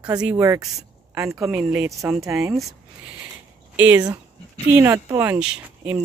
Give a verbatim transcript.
because he works and come in late sometimes, is peanut punch. Him